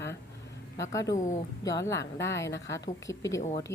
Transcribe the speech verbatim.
แล้วก็ดูย้อนหลังได้นะคะทุกคลิปวิดีโอที่